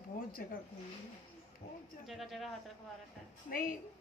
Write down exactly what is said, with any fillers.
बहुत जगह घूमी, बहुत जगह जगह हाथ रखवा रखा है। नहीं